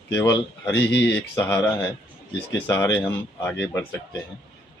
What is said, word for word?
केवल हरि ही एक सहारा है जिसके सहारे हम आगे बढ़ सकते हैं।